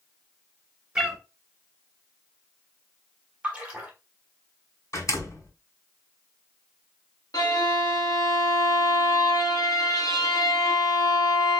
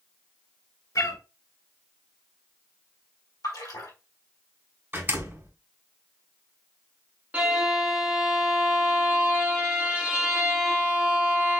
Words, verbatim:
(no speech)